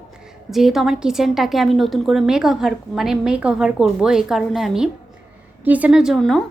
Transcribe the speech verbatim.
যেহেতু আমার কিচেনটাকে আমি নতুন করে মেক ওভার মানে মেক ওভার করবো, এই কারণে আমি কিচেনের জন্য